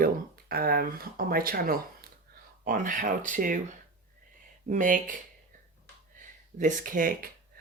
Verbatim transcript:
um, on my channel on how to make this cake.